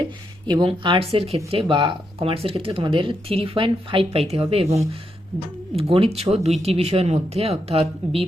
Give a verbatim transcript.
এবং আর্টসের ক্ষেত্রে বা কমার্সের ক্ষেত্রে তোমাদের থ্রি পয়েন্ট ফাইভ পাইতে হবে এবং গণিত সহ দুইটি বিষয়ের মধ্যে অর্থাৎ বি